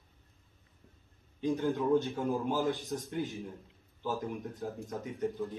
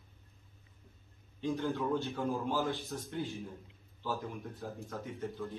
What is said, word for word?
intre într-o logică normală și să sprijine toate unitățile administrativ-teritoriale